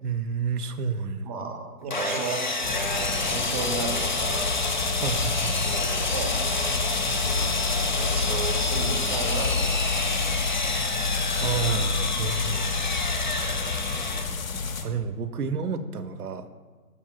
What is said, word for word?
うーん、そうなんや。まあ、ね、場所場所になるとか、はいはいはい。なると、えっと、数時間ぐらいでああ、なるほど。あ、でも僕今思ったのが